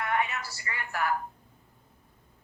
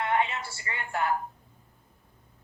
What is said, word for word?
I don't disagree with that.